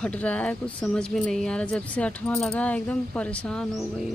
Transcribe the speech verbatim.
फट रहा है, कुछ समझ में नहीं आ रहा। जब से आठवां लगा एकदम परेशान हो गई।